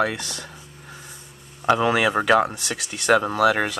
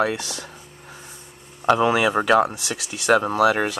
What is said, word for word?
I've only ever gotten sixty-seven letters.